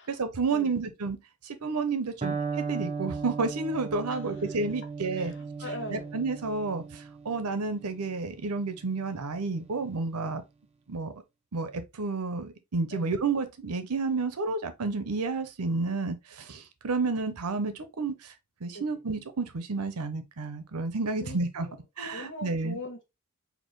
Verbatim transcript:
그래서 부모님도 좀 시부모님도 좀 해 드리고 신우도 하고 이렇게 재밌게 예예. 약간 해서 어 나는 되게 이런 게 중요한 아이이고 뭔가 뭐 뭐 F인지 뭐 네. 요런 걸 좀 얘기하면 서로 약간 좀 이해할 수 있는 그러면은 다음에 쪼끔 그 네네. 신우분이 쪼끔 조심하지 않을까 그런 생각이 드네요. 음. 너무 네. 좋은